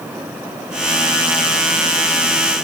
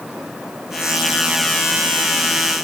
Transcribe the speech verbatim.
(no speech)